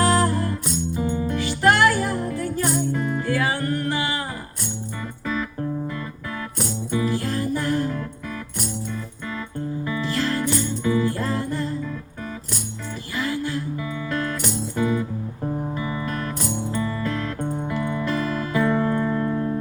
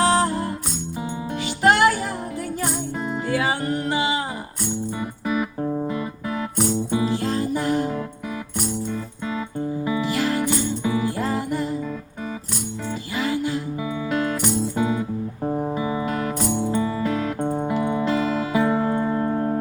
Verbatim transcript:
И она, и она, и она, и она, и она.